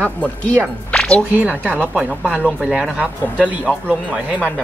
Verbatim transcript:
ครับหมดเกลี้ยงโอเคหลังจากเราปล่อยน้องปลาลงไปแล้วนะครับผมจะรีออกลงหน่อยให้มันแบบ